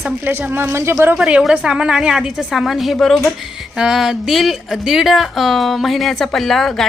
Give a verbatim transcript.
संपल्याच्या म म्हणजे बरोबर एवढं सामान आणि आधीचं सामान हे बरोबर दीड दीड महिन्याचा पल्ला गाडी